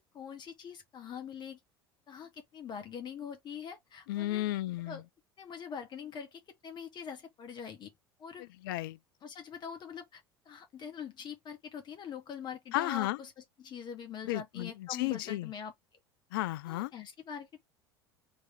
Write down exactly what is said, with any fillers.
कौन-सी चीज़ कहाँ मिलेगी, कहाँ कितनी बार्गेनिंग होती है और अ, हुँ, कितने मुझे बार्गेनिंग करके कितने में ये चीज़ ऐसे पड़ जाएगी। और राइट। सच बताऊँ तो मतलब कहाँ जैसे चीप मार्केट होती है ना, लोकल मार्केट हाँ, जहाँ हाँ, आपको सस्ती चीज़ें भी मिल जाती बिल्कुल। हैं कम जी, जी। बजट में आपके। हाँ, तो हाँ। ऐसी मार्केट